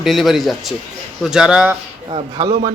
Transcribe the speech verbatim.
Delivery যাচ্ছে। তো যারা ভালো মানে